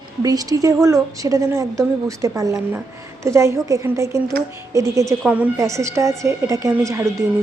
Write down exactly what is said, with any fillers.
বৃষ্টি যে হলো সেটা যেন একদমই বুঝতে পারলাম না। তো যাই হোক, এখানটায় কিন্তু এদিকে যে কমন প্যাসেজটা আছে এটাকে আমি ঝাড়ু দিয়ে নিই।